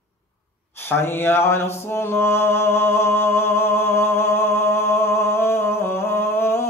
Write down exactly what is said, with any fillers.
حي على الصلاة.